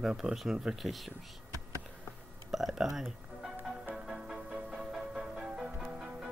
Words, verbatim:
I'll post notifications. Bye bye.